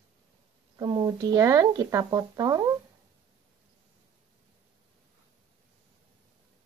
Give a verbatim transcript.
Kemudian kita potong.